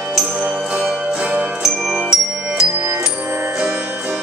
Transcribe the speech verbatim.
(no speech)